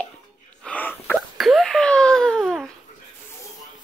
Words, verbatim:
Good girl.